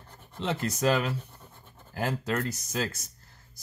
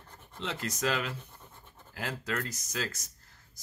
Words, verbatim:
Lucky seven. And thirty-six.